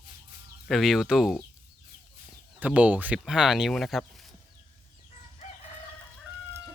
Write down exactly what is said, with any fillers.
รีวิวตู้เทอร์โบสิบห้านิ้วนะครับ